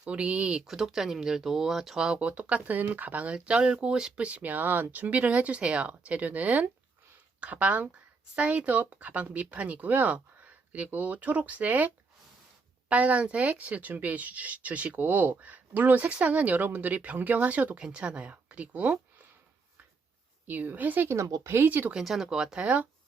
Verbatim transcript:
우리 구독자님들도 저하고 똑같은 가방을 쩔고 싶으시면 준비를 해주세요. 재료는 가방 사이드업 가방 밑판이고요. 그리고 초록색, 빨간색 실 준비해 주시고, 물론 색상은 여러분들이 변경하셔도 괜찮아요. 그리고 이 회색이나 뭐 베이지도 괜찮을 것 같아요.